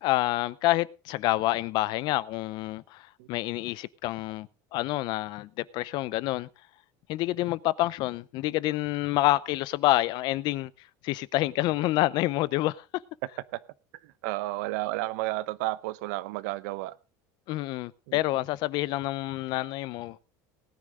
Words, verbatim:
Um, kahit sa gawaing bahay nga kung may iniisip kang ano na depresyon gano'n, hindi ka din magpapanksyon, hindi ka din makakakilos sa bahay ang ending sisitahin ka lang ng nanay mo 'di ba? Oo, wala wala kang matatapos, wala kang magagawa. Mm, pero ang sasabihin lang ng nanay mo